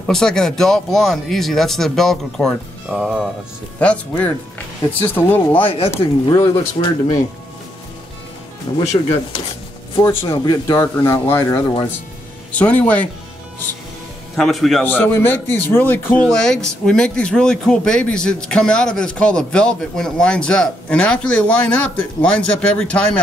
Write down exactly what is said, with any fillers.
Looks like an adult blonde. Easy. That's the umbilical cord. Oh, I see. That's weird. It's just a little light. That thing really looks weird to me. I wish it got... Fortunately, it'll get darker, not lighter, otherwise. So anyway... How much we got left? So we make these really cool eggs. We make these really cool babies that come out of it. It's called a velvet when it lines up. And after they line up, it lines up every time